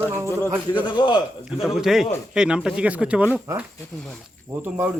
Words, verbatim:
এই নামটা জিজ্ঞেস করছে বলো। গৌতম বাউরি।